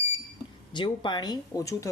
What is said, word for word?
જેવું પાણી ઓછું થતું